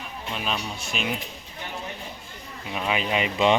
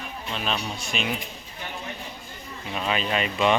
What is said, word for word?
Manamasing nga ayay ba